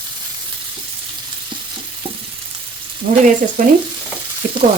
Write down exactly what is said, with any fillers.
మూడు వేసేసుకొని తిప్పుకోవాలి.